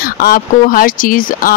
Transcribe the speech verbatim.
आपको हर चीज़